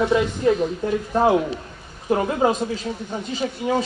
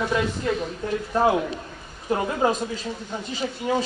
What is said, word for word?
hebrajskiego, litery tau, którą wybrał sobie święty Franciszek i nią